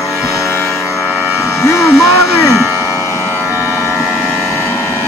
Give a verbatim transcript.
Give her money!